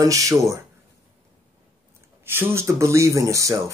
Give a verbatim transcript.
unsure. Choose to believe in yourself.